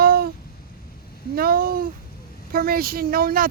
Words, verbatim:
No, no permission, no nothing.